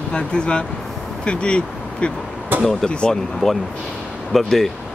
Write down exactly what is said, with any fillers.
But this one, fifty people. No, the born, born birthday.